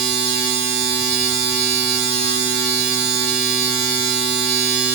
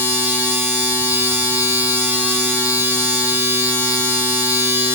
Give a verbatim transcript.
(no speech)